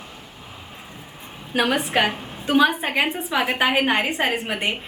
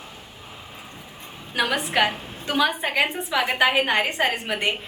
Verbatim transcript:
नमस्कार, तुम्हा सगळ्यांचं स्वागत आहे नारी सारीज मध्ये।